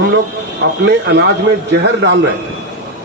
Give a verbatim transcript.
हम लोग अपने अनाज में जहर डाल रहे हैं।